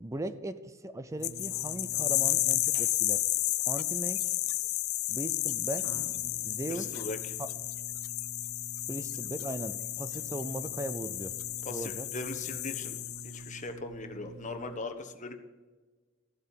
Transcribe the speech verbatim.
Break etkisi aşağıdaki hangi kahramanı en çok etkiler? Anti-Mage, Bristol Back, Zeus, Bristol Back aynen. Pasif savunmada kaybolur diyor. Pasiflerini sildiği için hiçbir şey yapamıyor. Normalde arkası dönük